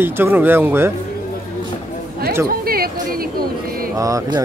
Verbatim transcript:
이쪽으로 왜 온 거예요? 이쪽. 성대 거리니까 오지. 아, 그냥